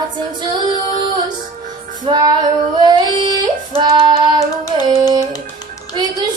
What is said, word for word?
Nothing to lose. Far away, far away. We could